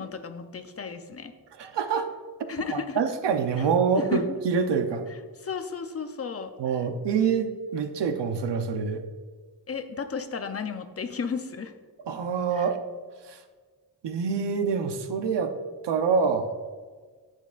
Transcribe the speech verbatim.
のとか持っていきたいですね。確かにね、もう着るというか。そうそうそうそう。えー、めっちゃいいかも、それはそれで。え、だとしたら何持っていきます？ああ、えー、でもそれやったら、